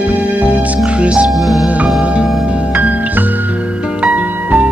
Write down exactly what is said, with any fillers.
It's Christmas.